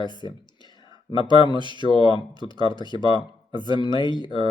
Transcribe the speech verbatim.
Напевно, що тут карта хіба земний